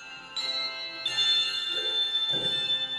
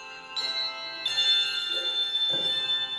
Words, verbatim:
(no speech)